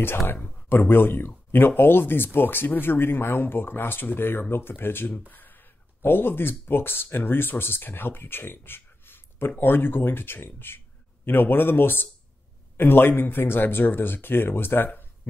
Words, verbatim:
time, but will you? You know, all of these books, even if you're reading my own book, Master the Day or Milk the Pigeon, all of these books and resources can help you change. But are you going to change? You know, one of the most enlightening things I observed as a kid was that